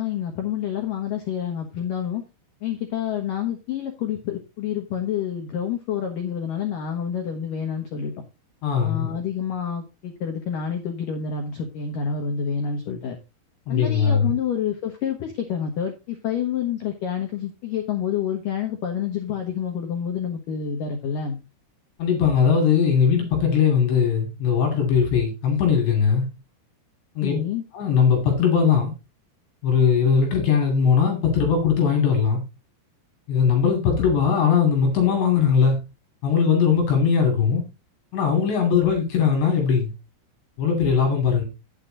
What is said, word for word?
எங்க அப்பார்ட்மெண்ட்ல எல்லாரும் வாங்க தான் செய்றாங்க. அப்படி இருந்தாலும், என்கிட்ட நாங்க கீழ குடிப்பு குடியிருப்பு வந்து கிரவுண்ட் ஃப்ளோர் அப்படிங்கிறதுனால, நாங்க வந்து அத வந்து வேணான்னு சொல்லிட்டோம். ஆ. ஆ அதிகமா கேட்கறதுக்கு நானே தூக்கிட்டு வந்துர்றேன் அப்படின்னு சொல்லிட்டு என் கணவர் வந்து வேணான்னு சொல்ட்டாரு. அந்த மாரி அப்படிங்களா? அவங்க வந்து ஒரு ₹ஐம்பது ரூபாய் கேட்கறாங்க. முப்பத்தி ஐந்துன்ற கேனுக்கு ஐம்பது கேட்கும்போது, ஒரு கேனுக்கு ரூ. பதினைந்து அதிகமா குடுக்கும்போது நமக்கு இதா இருக்குல்ல. கண்டிப்பாங்க. அதாவது எங்க வீட்டு பக்கத்திலேயே வந்து இந்த வாட்டர் பியூரிஃபை கம்பெனி இருக்குங்க. அங்க சரி. எப்படின்னா நம்ம ரூ. பத்து தான். ஒரு இருபது லிட்டர் கேன் எடுத்துன்னு போனா ரூ. பத்து குடுத்து வாங்கிட்டு வரலாம். இது நம்மளுக்கு ரூ. பத்து ஆனா வந்து மொத்தமா வாங்குறாங்கல்ல, அவங்களுக்கு வந்து ரொம்ப கம்மியா இருக்கும். ஆனா அவங்களே ரூ. ஐம்பது விக்கிறாங்கன்னா எப்படி? எவ்வளோ பெரிய லாபம் பாருங்க.